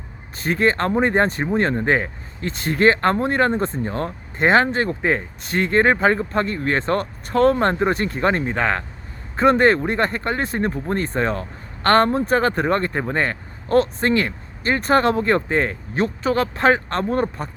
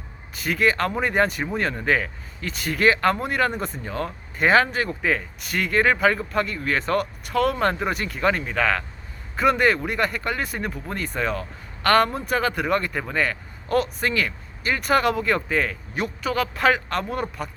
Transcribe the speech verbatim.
지계 아몬에 대한 질문이었는데, 이 지계 아몬이라는 것은요, 대한제국 때 지계를 발급하기 위해서 처음 만들어진 기관입니다. 그런데 우리가 헷갈릴 수 있는 부분이 있어요. 아문자가 들어가기 때문에 어? 선생님 일 차 가보개혁 때 육 조가 팔 아문으로 바뀌